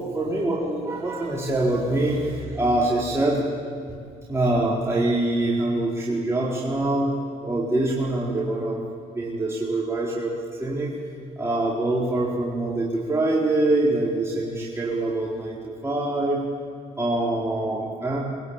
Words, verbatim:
For me, what, what can I say about me? As I said, uh, I handle two jobs now. Well, this one and the one of being the supervisor of the clinic. Uh, both are from Monday to Friday, like the same schedule about nine to five. Um, and